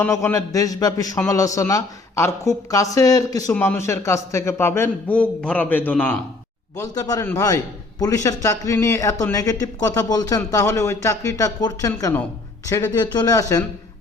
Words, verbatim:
জনগণের দেশব্যাপী সমালোচনা আর খুব কাছের কিছু মানুষের কাছ থেকে পাবেন বুক ভরা বেদনা। বলতে পারেন ভাই, পুলিশের চাকরি নিয়ে এত নেগেটিভ কথা বলছেন, তাহলে ওই চাকরিটা করছেন কেন? ছেড়ে দিয়ে চলে আসেন।